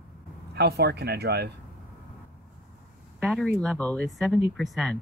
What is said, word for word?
How far can I drive? Battery level is seventy percent.